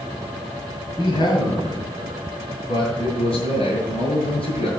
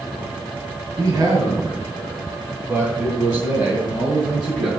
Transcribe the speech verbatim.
He had a memory, but it was vague only when together.